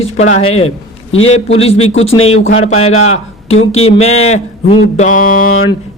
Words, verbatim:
पड़ा है, ये पुलिस भी कुछ नहीं उखाड़ पाएगा क्योंकि मैं हूँ डॉन।